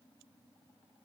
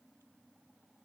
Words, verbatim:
(no speech)